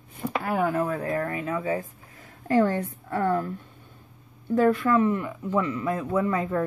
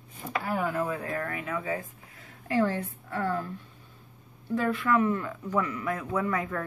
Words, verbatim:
I don't know where they are right now, guys. Anyways, um, they're from one of my, one of my very